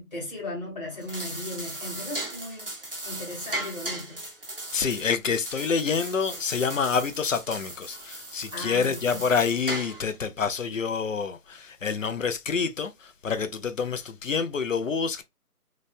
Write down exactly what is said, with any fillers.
te sirva, ¿no? Para hacer una guía, un ejemplo. Eso es muy interesante y bonito. Sí, el que estoy leyendo se llama Hábitos Atómicos. Si ah, quieres, ya por ahí te, te paso yo el nombre escrito para que tú te tomes tu tiempo y lo busques.